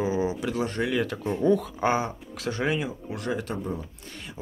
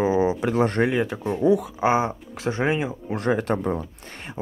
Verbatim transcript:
предложили, я такой, ух, а, к сожалению, уже это было.